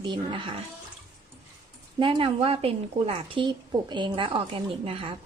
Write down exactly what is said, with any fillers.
ดินนะคะแนะนำว่าเป็นกุหลาบที่ปลูกเองและออร์แกนิกนะคะ